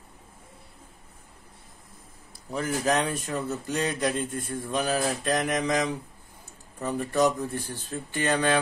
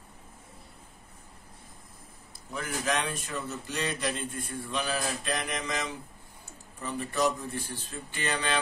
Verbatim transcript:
What is the dimension of the plate? That is, this is one hundred ten millimeters. From the top view, this is fifty millimeters.